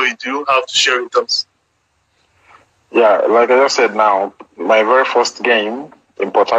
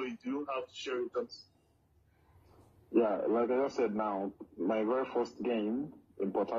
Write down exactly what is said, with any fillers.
you do have to share with us? Yeah, like I just said now, my very first game in Port